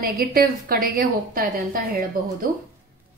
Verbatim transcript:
Negative ಕಡೆಗೆ ಹೋಗ್ತಾ ಇದೆ ಅಂತ ಹೇಳಬಹುದು.